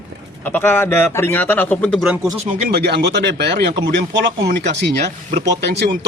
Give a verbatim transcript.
Apakah ada peringatan Tapi, ataupun teguran khusus mungkin bagi anggota D P R yang kemudian pola komunikasinya berpotensi untuk